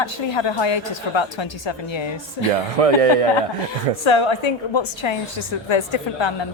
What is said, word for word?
Actually had a hiatus for about twenty-seven years. Yeah, well, yeah, yeah, yeah. So I think what's changed is that there's different band members